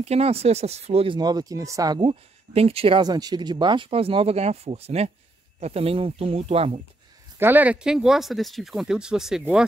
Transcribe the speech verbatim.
Porque nasceu essas flores novas aqui nesse sagu, tem que tirar as antigas de baixo para as novas ganhar força, né? Para também não tumultuar muito. Galera, quem gosta desse tipo de conteúdo, se você gosta,